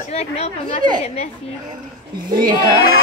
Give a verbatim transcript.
You're like, nope, I'm not gonna get messy. Yeah.